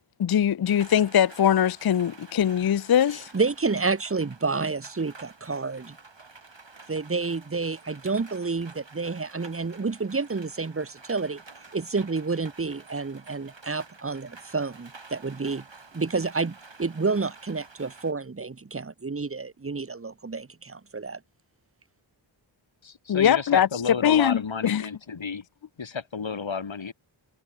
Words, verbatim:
Do you, do you think that foreigners can, can use this? They can actually buy a Suica card. They, they, they, I don't believe that they have, I mean, and which would give them the same versatility. It simply wouldn't be an, an app on their phone that would be, because I, it will not connect to a foreign bank account. You need a, you need a local bank account for that. So yep, you just have to load Japan. a lot of money into the, you just have to load a lot of money